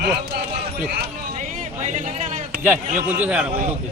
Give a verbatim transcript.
एकोणतीस हजार